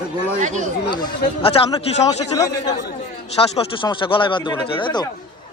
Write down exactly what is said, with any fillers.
আচ্ছা, আপনার কি সমস্যা ছিল? শ্বাসকষ্টের সমস্যা, গলায় বাঁধতে বলেছে, তাই তো?